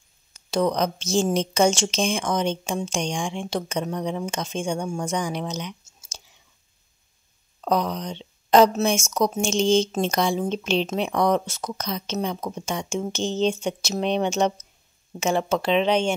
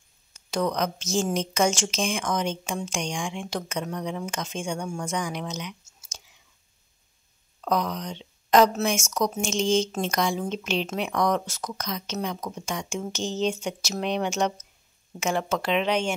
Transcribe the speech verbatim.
तो अब ये निकल चुके हैं और एकदम तैयार हैं। तो गर्मा गर्म काफ़ी ज़्यादा मज़ा आने वाला है। और अब मैं इसको अपने लिए निकालूंगी प्लेट में और उसको खा के मैं आपको बताती हूँ कि ये सच में मतलब गला पकड़ रहा है या